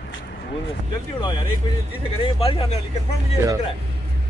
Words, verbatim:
जल्दी उड़ाओ यार, एक बजे जल्दी से करें, बारिश आने वाली, कंफर्म मुझे लग रहा है।